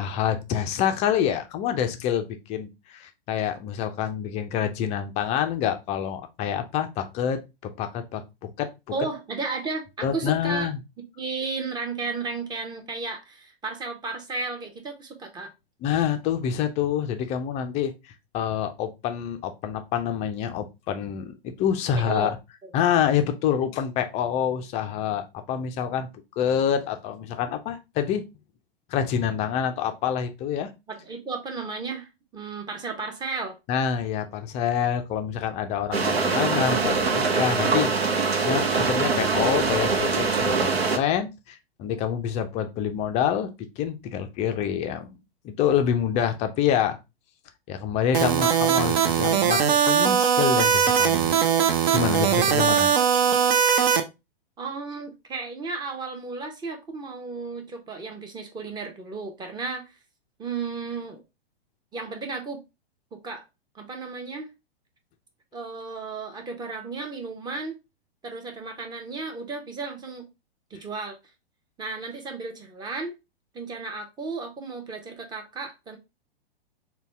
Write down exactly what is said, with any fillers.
Hal jasa kali ya? Kamu ada skill bikin kayak misalkan bikin kerajinan tangan nggak? Kalau kayak apa, paket, paket, pak buket buket, Oh, ada ada. Aku suka nah, bikin rangkaian-rangkaian kayak parsel-parsel kayak gitu aku suka, Kak. nah tuh bisa tuh. Jadi kamu nanti eh, open open apa namanya? Open itu usaha. P O. Nah, ya betul, open P O, usaha apa misalkan buket atau misalkan apa tadi kerajinan tangan atau apalah itu ya. Itu apa namanya? Hmm, parcel-parcel. Nah, ya parsel. Kalau misalkan ada orang dari mana, dari bisa nanti ya, akhirnya P O bayar pajak segala macam. Nanti kamu bisa buat beli modal, bikin tinggal kirim. Itu lebih mudah, tapi ya ya kembali kamu kamu harus bisa marketing skill dan jasa kamu. Gimana lebih ke mana? Um, kayaknya awal mula sih aku mau coba yang bisnis kuliner dulu karena hmm, yang penting aku buka apa namanya eh ada barangnya, minuman, terus ada makanannya, udah bisa langsung dijual. Nah, nanti sambil jalan, rencana aku, aku mau belajar ke kakak